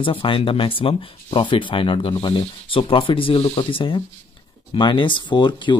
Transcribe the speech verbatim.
Find the maximum profit find out गर्नुपर्ने हो। So profit is equal to कति छ यहाँ माइनस फोर क्यू